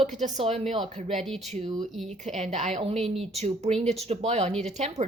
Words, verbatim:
Look, the soy milk ready to eat, and I only need to bring it to the boil. I need a temperature.